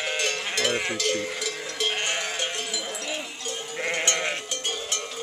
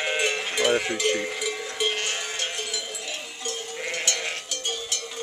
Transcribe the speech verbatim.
Quite a few sheep.